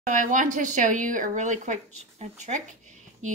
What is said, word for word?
So I want to show you a really quick a trick.